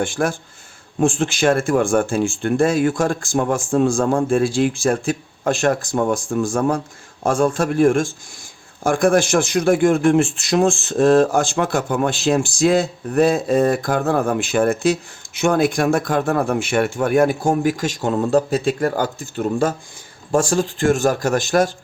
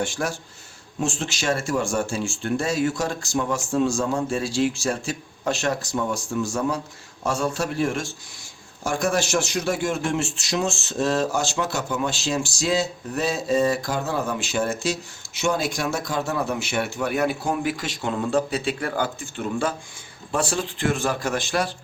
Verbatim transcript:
Arkadaşlar musluk işareti var zaten üstünde. Yukarı kısma bastığımız zaman dereceyi yükseltip aşağı kısma bastığımız zaman azaltabiliyoruz. Arkadaşlar şurada gördüğümüz tuşumuz e, açma kapama, şemsiye ve e, kardan adam işareti. Şu an ekranda kardan adam işareti var. Yani kombi kış konumunda, petekler aktif durumda. Basılı tutuyoruz arkadaşlar.